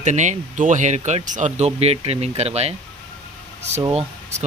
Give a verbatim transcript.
इतने दो hair cuts और दो बियर्ड ट्रिमिंग करवाए। सो so,